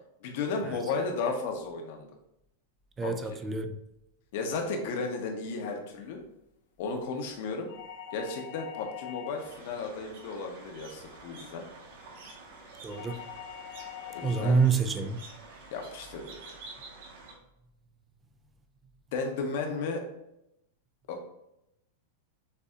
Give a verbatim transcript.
Bir dönem Evet. mobile'de daha fazla oynandı Evet, P U B G. hatırlıyorum. Ya zaten Granny'den iyi her türlü. Onu konuşmuyorum. Gerçekten P U B G Mobile final adayı bile olabilir ya sırf bu yüzden. Doğru. O O zaman onu yüzden seçelim. yapıştırdık. Dan the Man mi? O-